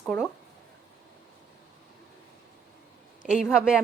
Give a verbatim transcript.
করো। এইভাবে